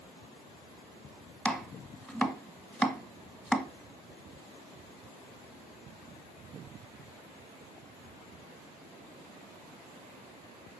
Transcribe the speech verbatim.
(no speech)